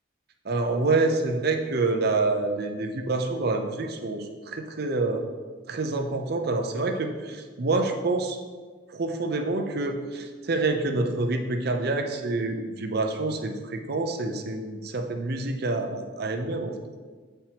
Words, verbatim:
Alors ouais, c'est vrai que la, les, les vibrations dans la musique sont, sont très très euh, très importantes. Alors c'est vrai que moi je pense profondément que c'est rien que notre rythme cardiaque, c'est une vibration, c'est une fréquence, et c'est une certaine musique à, à elle-même en fait.